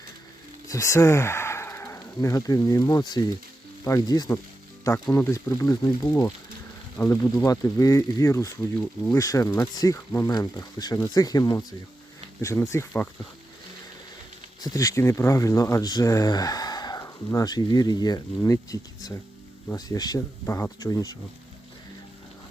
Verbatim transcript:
Це все негативні емоції. Так, дійсно, так воно десь приблизно і було. Але будувати віру свою лише на цих моментах, лише на цих емоціях, лише на цих фактах, це трішки неправильно, адже в нашій вірі є не тільки це. У нас є ще багато чого іншого.